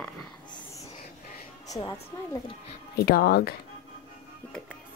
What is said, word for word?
So that's my little my dog.